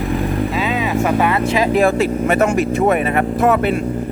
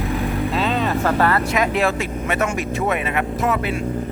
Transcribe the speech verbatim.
อ่าสตาร์ทแชะเดียวติดไม่ต้องบิดช่วยนะครับท่อเป็น